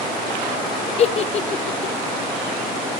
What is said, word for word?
(no speech)